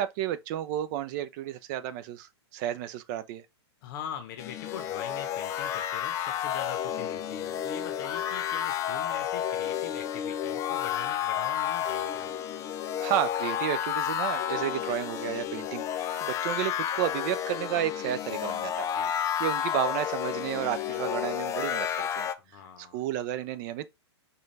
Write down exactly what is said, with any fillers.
आपके बच्चों को कौन-सी एक्टिविटी सबसे ज़्यादा महसूस सहज महसूस कराती है? हाँ, मेरे बेटे को ड्राइंग या पेंटिंग करते वक़्त सबसे ज़्यादा खुशी मिलती है। तो ये बताइए कि क्या स्कूल में ऐसे क्रिएटिव एक्टिविटी को बढ़ाना बढ़ावा मिलना चाहिए क्या? हाँ, क्रिएटिव एक्टिविटी से ना जैसे कि ड्राइंग हो गया या पेंटिंग, तो बच्चों के लिए खुद को अभिव्यक्त करने का एक सहज तरीका बन जाता है। जी। ये उनकी भावनाएँ समझने और आत्मविश्वास बढ़ाने में बड़ी मदद करते हैं। हाँ। स्कूल अगर इन्हें नियमित